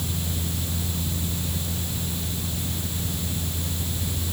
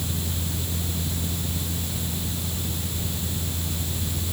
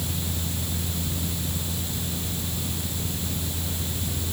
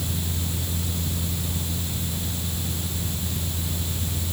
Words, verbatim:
(no speech)